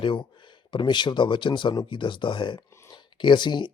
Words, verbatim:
ਪਰਮੇਸ਼ਰ ਦਾ ਵਚਨ ਸਾਨੂੰ ਕੀ ਦੱਸਦਾ ਹੈ ਕਿ ਅਸੀਂ